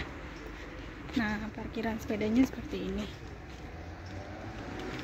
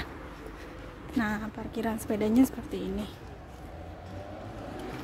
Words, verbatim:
Nah, parkiran sepedanya seperti ini.